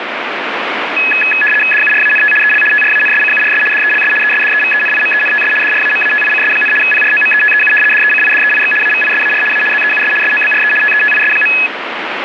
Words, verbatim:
(no speech)